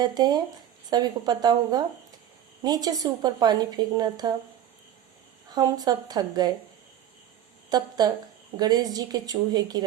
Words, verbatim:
कहते हैं, सभी को पता होगा। नीचे से ऊपर पानी फेंकना था। हम सब थक गए। तब तक गणेश जी के चूहे की